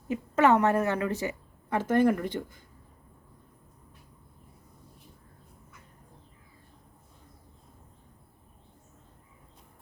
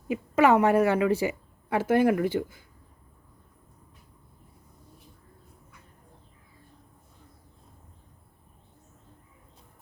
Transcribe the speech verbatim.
ഇപ്പോഴാണ് അവന്മാരത് കണ്ടുപിടിച്ചത്. അടുത്തവനും കണ്ടുപിടിച്ചു.